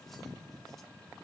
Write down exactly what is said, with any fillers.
(no speech)